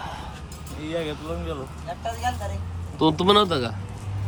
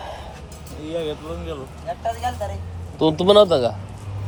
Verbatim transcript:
तो तू बनवता का?